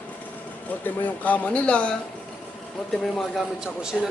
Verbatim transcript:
Ultimo yung kama nila, ultimo yung mga gamit sa kusina.